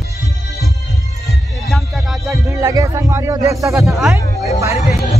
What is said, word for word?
एकदम चकाचक भीड़ लगे संगवारियों देख सकत है।